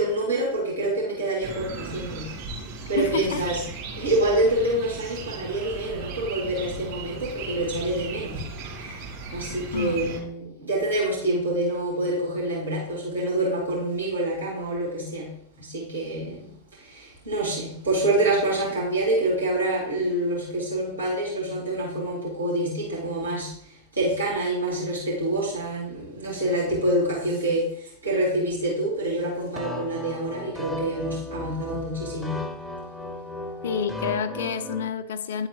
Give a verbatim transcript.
Un número porque creo que me quedaría por siempre. Pero piensas, igual dentro de unos años pagaría dinero, ¿no? Por volver a este momento, porque lo echaré de menos. Así que ya tendremos tiempo de no poder cogerla en brazos o que no duerma conmigo en la cama o lo que sea. Así que, no sé, por suerte las cosas han cambiado y creo que ahora los que son padres lo son de una forma un poco distinta, como más cercana y más respetuosa. No sé el tipo de educación que, que recibiste tú, pero yo la comparo con la de ahora y creo que hemos avanzado muchísimo. Sí, creo que es una educación